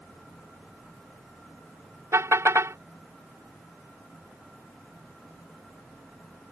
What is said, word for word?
(no speech)